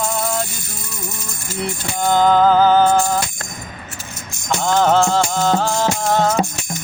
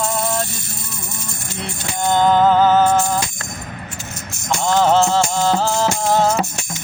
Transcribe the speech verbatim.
আজ দুটি প্রাণ